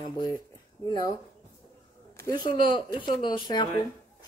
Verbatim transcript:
But you know, it's a little, it's a little sample.